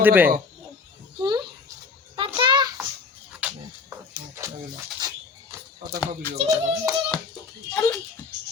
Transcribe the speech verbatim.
দিবে হুম পাতা পাতা খাবি